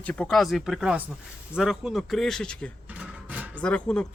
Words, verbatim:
Показує прекрасно. За рахунок кришечки, за рахунок